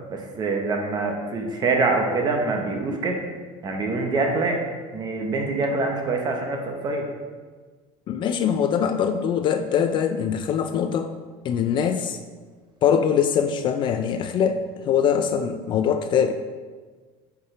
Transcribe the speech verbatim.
بس لما في الشارع او كده ما بيقولوش كده، يعني بيقولوا إن دي اكله ان البنت دي اكله مش كويسه عشان هي قصيره. ماشي، ما هو ده بقى برضو ده ده ده دخلنا في نقطة إن الناس برضو لسه مش فاهمة يعني إيه أخلاق. هو ده أصلا موضوع كتاب.